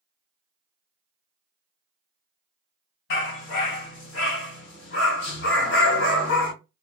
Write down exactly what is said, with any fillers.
(no speech)